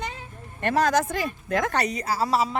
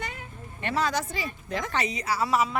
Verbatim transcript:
ഏ മാതാശ്രീ വേറെ കൈ അമ്മ അമ്മ